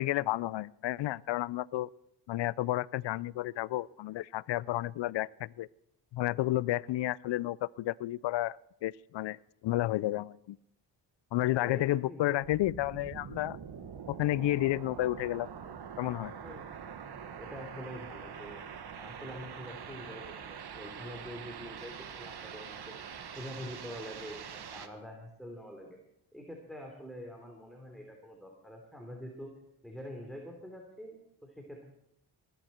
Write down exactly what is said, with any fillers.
গেলে ভালো হয়, তাই না? কারণ আমরা তো মানে এত বড় একটা জার্নি করে যাব, আমাদের সাথে আবার অনেকগুলো ব্যাগ থাকবে। মানে এতগুলো ব্যাগ নিয়ে আসলে নৌকা খোঁজাখুঁজি করা বেশ মানে ঝামেলা হয়ে যাবে আমার কি। আমরা যদি আগে থেকে বুক করে রাখে দিই তাহলে আমরা ওখানে গিয়ে ডিরেক্ট নৌকায় উঠে গেলাম, কেমন হয়? হ্যাঁ, এটা আসলেই ভালো যে আসলে আমরা খুব একটা এনজয় করতে পারছি ওইখানে যে যদি এনজয় করতে না পারি, আমাদের খোঁজাখুঁজি করা লাগে, একটা আলাদা হ্যাসেল নেওয়া লাগে। এই ক্ষেত্রে আসলে আমার মনে হয় না এটা কোনো দরকার আছে। আমরা যেহেতু নিজেরা এনজয় করতে যাচ্ছি, তো সেক্ষেত্রে